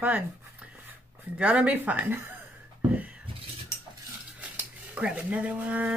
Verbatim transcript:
Fun. It's gonna be fun. Grab another one.